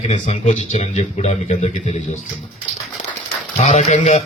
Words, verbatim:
నేను సంకోచించానని చెప్పి కూడా మీకు అందరికీ తెలియజేస్తున్నా. ఆ రకంగా